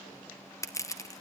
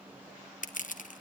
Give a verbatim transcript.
(no speech)